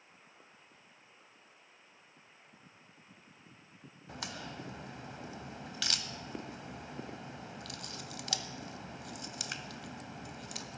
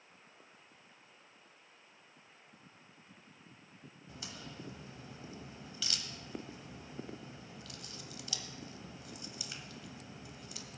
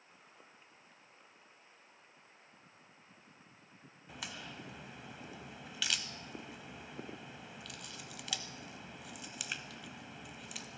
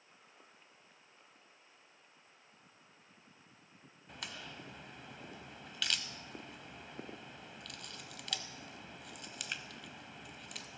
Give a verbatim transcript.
(no speech)